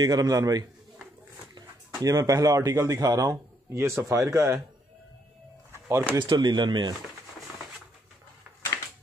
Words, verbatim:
ठीक है रमज़ान भाई, ये मैं पहला आर्टिकल दिखा रहा हूँ, ये सफ़ायर का है और क्रिस्टल लीलन में है।